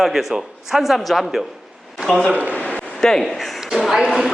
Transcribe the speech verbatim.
대학에서 산삼주 한 병. 건설. 땡. 아이티